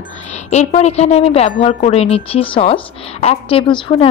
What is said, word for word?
এরপর এখানে আমি ব্যবহার করে নিচ্ছি সস। এক টেবিল স্পুন